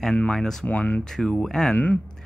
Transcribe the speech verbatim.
n minus one to n,